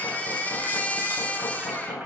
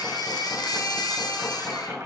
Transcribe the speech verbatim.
(no speech)